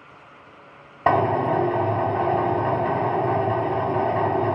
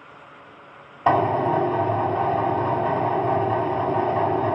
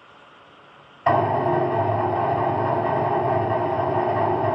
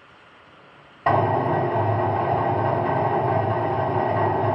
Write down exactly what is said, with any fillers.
(no speech)